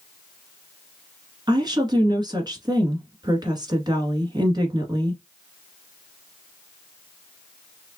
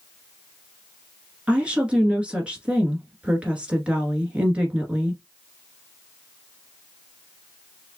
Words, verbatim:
"I shall do no such thing," protested Dolly, indignantly.